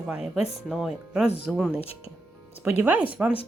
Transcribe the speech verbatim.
Весною, розумнички. Сподіваюсь, вам сподобається.